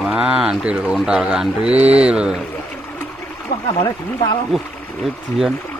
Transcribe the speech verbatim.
Kantil, ontal kantil. Wah, kabale diuntal. Uh, edian.